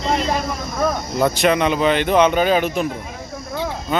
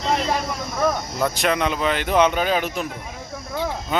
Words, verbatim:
లక్ష నలభై ఐదు ఆల్రెడీ అడుగుతుండ్రు.